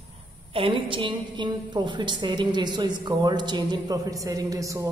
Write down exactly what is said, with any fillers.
Any change in profit sharing ratio is called change in profit sharing ratio.